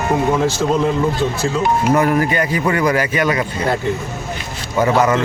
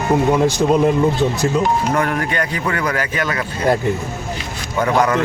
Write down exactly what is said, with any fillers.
কোন কনস্টেবলের লোকজন ছিল? নয়জন কি একই পরিবার, একই এলাকা থেকে? একই।